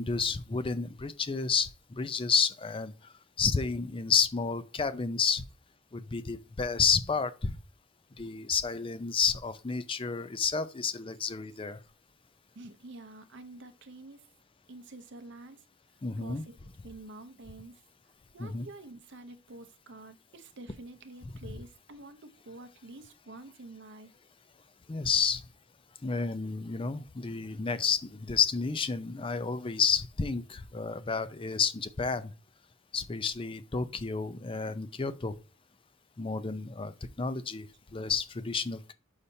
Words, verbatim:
those wooden bridges, bridges, and staying in small cabins would be the best part. The silence of nature itself is a luxury there. Yeah, and the train is in Switzerland, Hmm. crossing between mountains. Like you're inside a postcard, it's definitely a place I want to go at least once in life. Yes. And you know, the next destination I always think uh, about is Japan, especially Tokyo and Kyoto. Modern uh, technology plus traditional